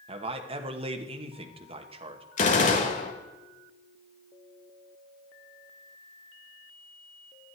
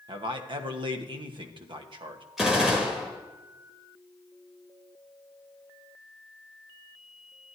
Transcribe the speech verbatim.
Have I ever laid anything to thy chart?